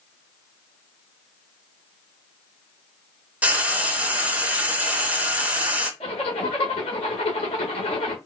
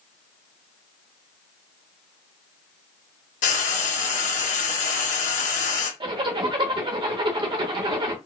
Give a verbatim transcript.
(no speech)